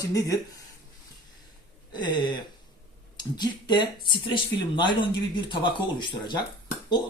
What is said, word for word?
nedir? Ee, ciltte streç film, naylon gibi bir tabaka oluşturacak. O